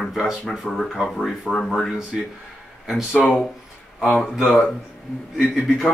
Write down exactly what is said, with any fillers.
investment, for recovery, for emergency. And so um, the it, it becomes